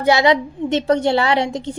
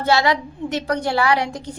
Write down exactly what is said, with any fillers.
ज़्यादा दीपक जला रहे हैं तो किसी